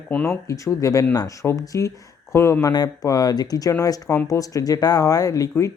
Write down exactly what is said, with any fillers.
কোনো কিছু দেবেন না। সবজি মানে যে কিচেন ওয়েস্ট কম্পোস্ট যেটা হয় লিকুইড